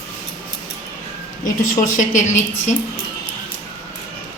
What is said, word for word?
একটু সর্ষে তেল দিচ্ছি।